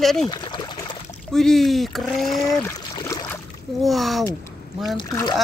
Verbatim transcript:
Lihat nih. Widih, keren. Wow, mantul